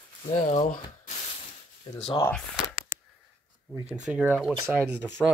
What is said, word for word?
Now it is off. We can figure out what side is the front.